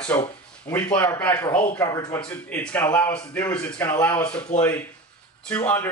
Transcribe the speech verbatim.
So when we play our backer hold coverage, what it's going to allow us to do is it's going to allow us to play two under